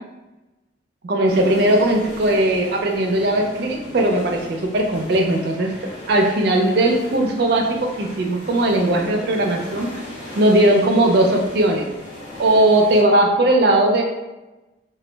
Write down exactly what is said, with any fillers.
Comencé primero con, eh, aprendiendo JavaScript, pero me pareció súper complejo. Entonces, al final del curso básico que hicimos como de lenguaje de programación, nos dieron como dos opciones. O te vas por el lado de